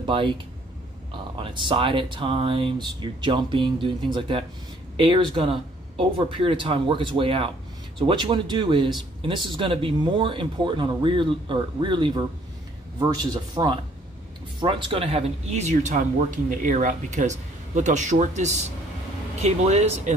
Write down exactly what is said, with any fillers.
bike uh, on its side at times, you're jumping, doing things like that, air is gonna, over a period of time, work its way out. So what you want to do is, and this is going to be more important on a rear or rear lever versus a front. Front's going to have an easier time working the air out because look how short this cable is, and